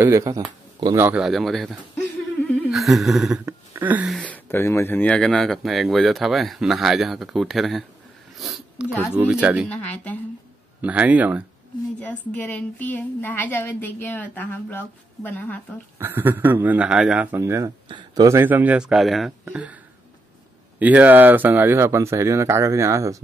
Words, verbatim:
देखा था कौन गाँव के राजा मरे था तभी मझनिया के ना कितना एक बजे था भाई नहाए जहाँ का उठे रहे खुशबू बेचारी नहाते हैं नहाए नहीं जावे जस्ट गारंटी है नहा जावे देखे मैं बता हाँ ब्लॉग बना हाँ तो मैं नहाए जहाँ समझे ना तो सही समझे इस कार्य यहाँ यह संगारी अपन सहेलियों ने का करके यहाँ